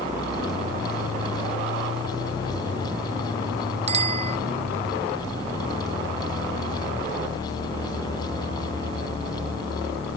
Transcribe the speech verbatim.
(no speech)